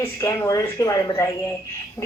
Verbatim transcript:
Scam और इसके बारे में बताया गया है।